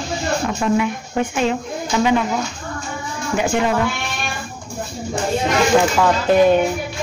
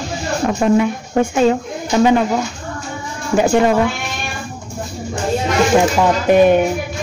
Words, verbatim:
Apa nih? Wes ayo, sampean apa? Enggak sih apa? Ada tape.